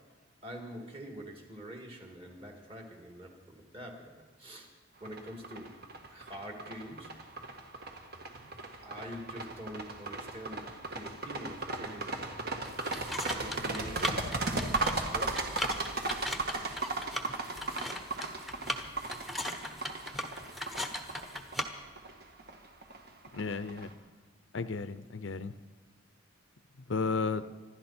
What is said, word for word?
I'm okay with exploration and backtracking and everything like that. When it comes to hard games, I just don't understand the appeal of playing. Yeah, yeah. I get it, I get it. But